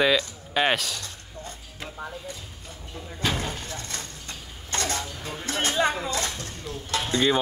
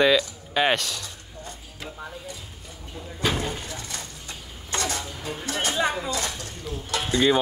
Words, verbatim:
T S. Gimana?